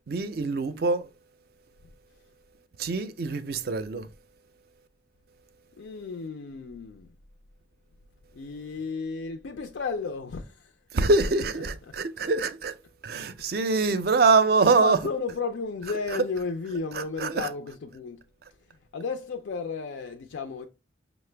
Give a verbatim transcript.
B il lupo, C il pipistrello. Mm. Il pipistrello. Sì, bravo. Ma sono proprio un genio e via, me lo meritavo a questo punto. Adesso per, eh, diciamo,